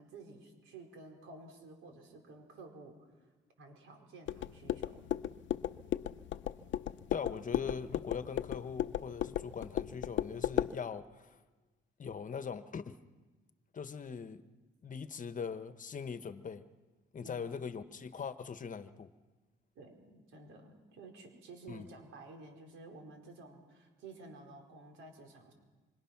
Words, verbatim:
自己去跟公司或者是跟客户谈条件和需求。对啊，我觉得如果要跟客户或者是主管谈需求，你就是要有那种就是离职的心理准备，你才有这个勇气跨出去那一步。对，真的就其实讲白一点，就是我们这种基层的劳工在职场上